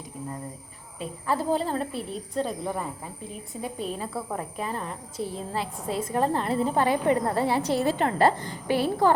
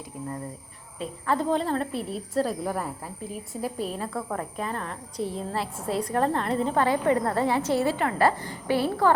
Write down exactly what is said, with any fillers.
ഇരിക്കുന്നത്. അതുപോലെ നമ്മുടെ പീരീഡ്സ് റെഗുലർ ആക്കാൻ, പീരീഡ്സിൻ്റെ പെയിനൊക്കെ കുറയ്ക്കാനാണ് ചെയ്യുന്ന എക്സസൈസുകളെന്നാണ് ഇതിന് പറയപ്പെടുന്നത്. ഞാൻ ചെയ്തിട്ടുണ്ട്. പെയിൻ കുറ